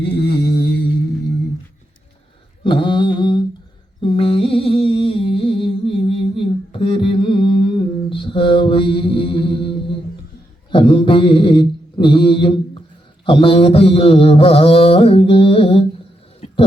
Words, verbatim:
నా மீட்பெரின்சவை அன்பே நீயும் அமைதியில் வாழ்க.